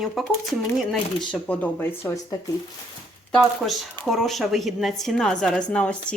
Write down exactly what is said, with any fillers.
В упаковці мені найбільше подобається ось такий. Також хороша вигідна ціна зараз на ось ці